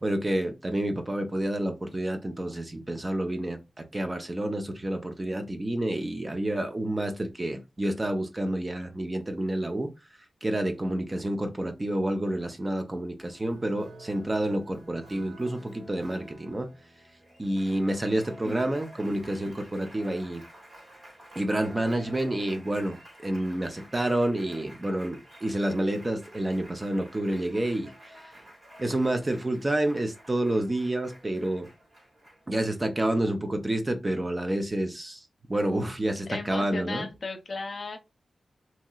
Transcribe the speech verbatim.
Bueno, que también mi papá me podía dar la oportunidad, entonces sin pensarlo vine aquí a Barcelona, surgió la oportunidad y vine y había un máster que yo estaba buscando ya, ni bien terminé la U, que era de comunicación corporativa o algo relacionado a comunicación, pero centrado en lo corporativo, incluso un poquito de marketing, ¿no? Y me salió este programa, comunicación corporativa y, y brand management, y bueno, en- me aceptaron y bueno, hice las maletas, el año pasado en octubre llegué y es un máster full time, es todos los días, pero ya se está acabando, es un poco triste, pero a la vez es, bueno, uf, ya se está acabando, ¿no? Emocionante, claro.